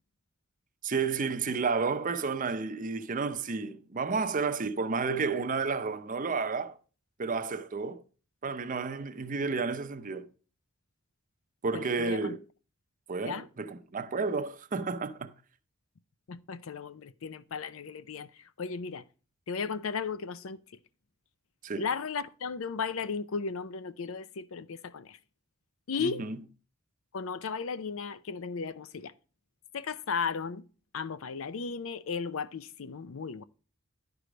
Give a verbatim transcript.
Si, si, si las dos personas y, y dijeron sí, vamos a hacer así, por más de que una de las dos no lo haga, pero aceptó, para mí no es in- infidelidad en ese sentido, porque Entendieron, fue ¿ya? de común acuerdo. Que los hombres tienen para el año que le pidan. Oye, mira, te voy a contar algo que pasó en Chile. Sí. La relación de un bailarín cuyo nombre no quiero decir, pero empieza con F. Y Ujú. con otra bailarina que no tengo idea cómo se llama. Se casaron, ambos bailarines, él guapísimo, muy guapo.